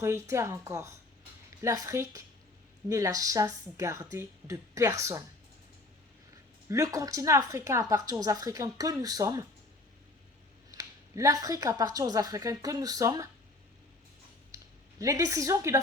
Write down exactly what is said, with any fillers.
réitère encore, l'Afrique n'est la chasse gardée de personne. Le continent africain appartient aux Africains que nous sommes. L'Afrique appartient aux Africains que nous sommes. Les décisions qui doivent